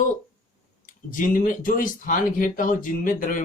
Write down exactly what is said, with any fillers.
तो जिनमें जो स्थान घेरता हो जिनमें द्रव्यमान